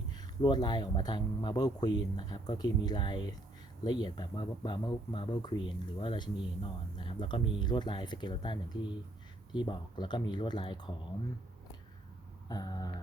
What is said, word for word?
ลวดลายออกมาทาง Marble Queen นะครับก็คือมีลายละเอียดแบบ Marble Marble Queen หรือว่าราชินีนอนนะครับแล้วก็มีลวดลายสเกเลตันอย่างที่ที่บอกแล้วก็มีลวดลายของ